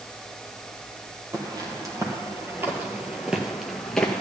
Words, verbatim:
(no speech)